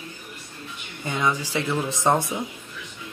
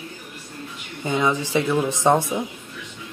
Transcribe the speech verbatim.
And I'll just take a little salsa.